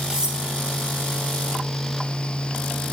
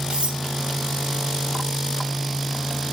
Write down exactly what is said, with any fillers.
(no speech)